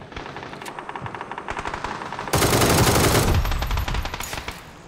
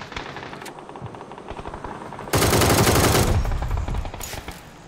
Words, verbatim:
(no speech)